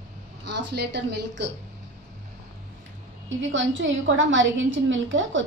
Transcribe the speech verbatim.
Half litre milk. ఇవి కొంచెం ఇవి కూడా మరిగించిన మిల్క్.